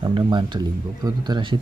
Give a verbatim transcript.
আমরা মানটা লিখব। প্রদত্ত রাশি